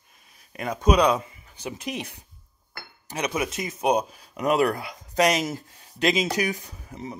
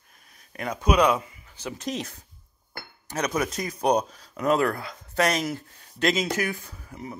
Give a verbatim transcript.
and I put uh, some teeth. I had to put a tooth for uh, another fang digging tooth.